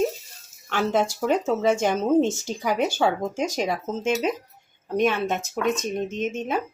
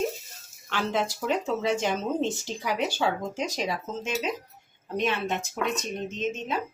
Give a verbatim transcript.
আন্দাজ করে তোমরা যেমন মিষ্টি খাবে শরবতে সেরকম দেবে। আমি আন্দাজ করে চিনি দিয়ে দিলাম।